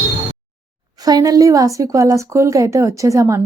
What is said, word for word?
Finally వాస్విక్ వాళ్ళ స్కూల్కి అయితే వచ్చేసాం.